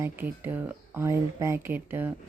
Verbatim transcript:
packet, oil packet,